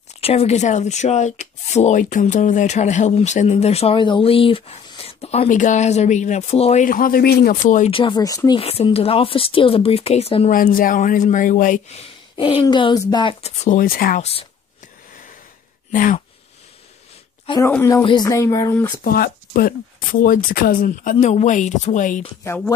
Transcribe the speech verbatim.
Trevor gets out of the truck. Floyd comes over there trying to help him, saying that they're sorry, they'll leave. The Army guys are beating up Floyd. While they're beating up Floyd, Trevor sneaks into the office, steals a briefcase, and runs out on his merry way, and goes back to Floyd's house. Now, I don't know his name right on the spot, but Floyd's cousin. Uh, no, Wade. It's Wade. Yeah, Wade.